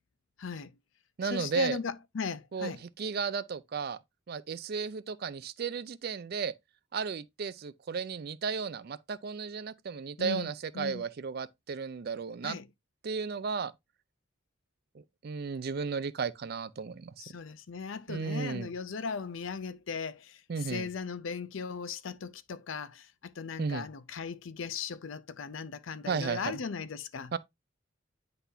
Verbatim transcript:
はい。なそしてあのので、がはい、こうはい。壁画だとか、ま、エスエフ とかにしてる時点で、ある一定数これに似たような、全く同じじゃなくても似たようなうん、世界はうん。広がってるんだろうなっはい。ていうのがううん、自分の理解かなと思います。そうですね。あうとね、あの、ーん。夜空を見上げて、ふんふん。星座の勉強をした時とか、あとなんか、あふんふん。の、皆既月食だとかなんだかんだはいはいはい。色々あるじゃないですか。は